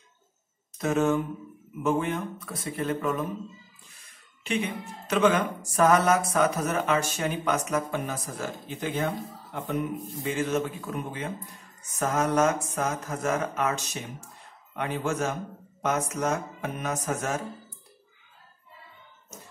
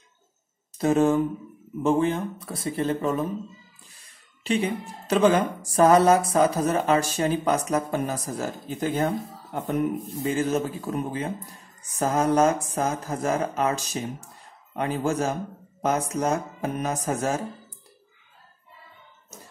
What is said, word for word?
तर बघूया कसे केले प्रॉब्लेम. ठीक आहे, तर बघा सहा लाख सात हजार आठशे आणि पाच लाख पन्नास हजार इथे घ्या. आपण बेरीज वजाबाकी करून बघूया. सहा लाख सात हजार आठशे आणि वजा पाच लाख पन्नास हजार